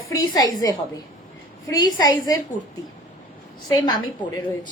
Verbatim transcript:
Free সাইজে হবে, free সাইজের কুর্তি সেম আমি পরে রয়েছি।